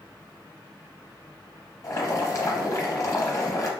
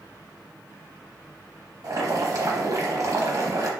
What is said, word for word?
(no speech)